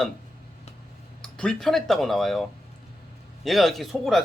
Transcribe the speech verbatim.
불편했다고 나와요. 얘가 이렇게 속을